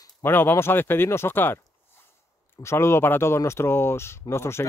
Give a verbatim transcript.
Bueno, vamos a despedirnos, Óscar. Un saludo para todos nuestros, nuestros seguidores.